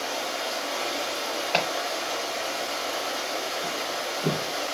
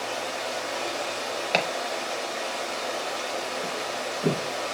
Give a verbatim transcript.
(no speech)